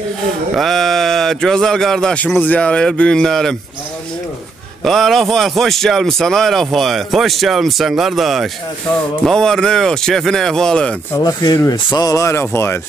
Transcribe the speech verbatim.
Ee, güzel kardeşimiz yarayır bugünlerim. Ay Rafael, hoş gelmişsin. Ay Rafael, hoş gelmişsin kardeş. Ne var ne yok, şefin ehvalın. Allah hayır versin. Sağ ol ay Rafael.